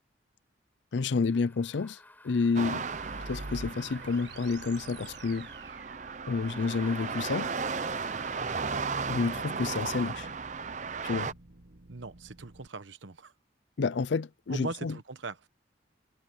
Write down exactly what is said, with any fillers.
J'en ai bien conscience et peut-être que c'est facile pour moi de parler comme ça parce que, heu, je n'ai jamais vécu ça. Je trouve que c'est assez lâche, tu vois? Non, c'est tout le contraire justement. Bah, en fait, Pour je moi, c'est tout trouve le contraire.